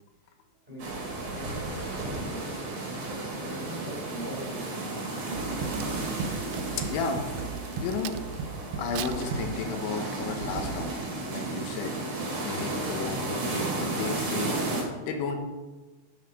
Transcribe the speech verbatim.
I mean, yeah, you know, I was just thinking about our last topic, like you said, people, they say they don't